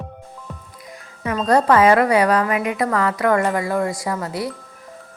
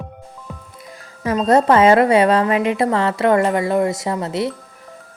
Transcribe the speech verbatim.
നമുക്ക് പയർ വേവാൻ വേണ്ടിയിട്ട് മാത്രമുള്ള വെള്ളം ഒഴിച്ചാൽ മതി.